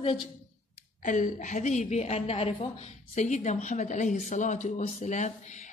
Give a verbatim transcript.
نموذج الحديث بأن نعرفه سيدنا محمد عليه الصلاة والسلام